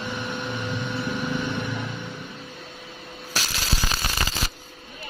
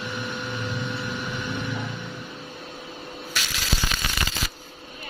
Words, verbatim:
(no speech)